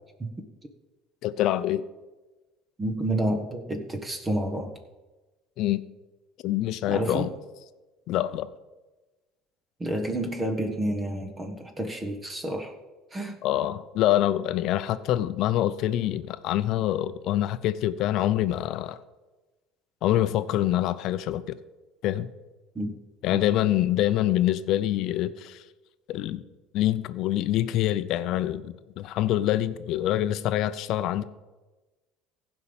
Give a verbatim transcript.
انت بتلعب ايه؟ ممكن نلعب التكستو مع بعض. مم. مش عارف. عارفها؟ لا لا. ده لازم بتلعب باتنين يعني، كنت محتاج شريك الصراحة. اه لا، انا يعني انا حتى مهما قلت لي عنها، مهما حكيت لي وبتاع، أنا عمري ما عمري ما افكر ان العب حاجه شبه كده. فاهم؟ مم. يعني دايما دايما بالنسبه لي ال- ليج ولي- ليج هي ليج يعني. أنا الحمد لله ليج راجل لسه راجع تشتغل عندي.